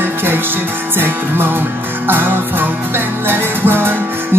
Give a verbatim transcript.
Take the moment of hope and let it run.